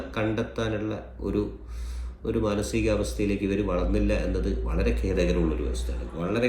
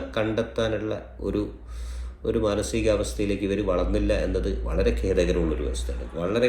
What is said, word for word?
കണ്ടെത്താനുള്ള ഒരു ഒരു മാനസികാവസ്ഥയിലേക്ക് ഇവർ വളർന്നില്ല എന്നത് വളരെ ഖേദകരമുള്ളൊരു അവസ്ഥയാണ്. വളരെ